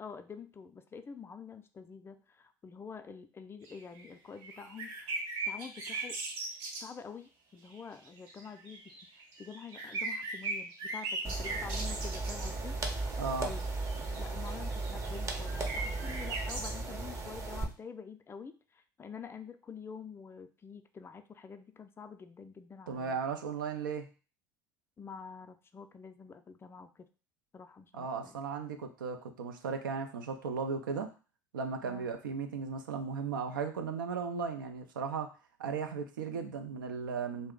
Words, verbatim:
آه قدّمته، بس لقيت المعاملة مش لذيذة، واللي هو ال الlead يعني القائد بتاعهم التعامل بتاعه صعب أوي، اللي هو هي الجامعة دي دي دي جامعة جامعة حكومية مش بتاعتك، أنت ليه بتعاملنا كده فاهم قصدي؟ آه. طيب لأ المعاملة ما كانتش عاجباني خالص، فحسيت إن لأ، وبعدين كمان مشوار الجامعة بتاعي بعيد أوي، فإن أنا أنزل كل يوم وفي اجتماعات والحاجات دي كان صعب جدًا، جدًا طب ما عليّا. يعملوهاش online ليه؟ ما أعرفش، هو كان لازم بقى في الجامعة وكده، بصراحة مش آه، عارفة أصل أنا يعني. عندي كنت كنت مشترك يعني في نشاط طلابي وكده، لمّا كان آه. بيبقى في meetings مثلًا مهمة أو حاجة كنا بنعملها online يعني بصراحة أريح بكتير جدًا من ال من